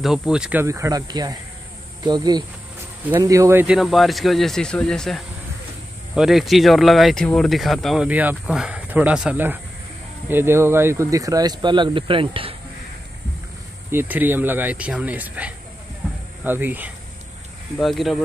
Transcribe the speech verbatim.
धो पूछ का भी खड़ा किया है क्योंकि गंदी हो गई थी ना बारिश की वजह से, इस वजह से। और एक चीज़ और लगाई थी वो और दिखाता हूँ अभी आपको थोड़ा सा लग। ये देखो गाइस, कुछ दिख रहा है इस पर अलग डिफरेंट। ये थ्री एम लगाई थी हमने इस पे अभी, बाकी रबड़